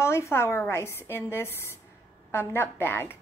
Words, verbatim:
cauliflower rice in this um, nut bag.